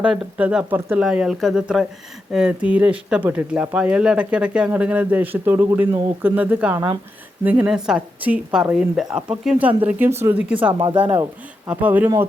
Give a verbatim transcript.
ഇട്ടത് അപ്പുറത്തുള്ള അയാൾക്ക് അത് അത്ര തീരെ ഇഷ്ടപ്പെട്ടിട്ടില്ല. അപ്പോൾ അയാൾ ഇടയ്ക്കിടയ്ക്ക് അങ്ങോട്ട് ഇങ്ങനെ ദേഷ്യത്തോടു കൂടി നോക്കുന്നത് കാണാം എന്നിങ്ങനെ സച്ചി പറയുന്നുണ്ട്. അപ്പോഴേക്കും ചന്ദ്രയ്ക്കും ശ്രുതിക്ക് സമാധാനമാവും. അപ്പോൾ അവർ